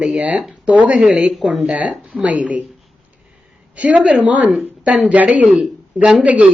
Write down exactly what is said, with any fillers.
தோகைகளை கொண்ட மயிலே. சிவபெருமான் தன் ஜடையில் கங்கையை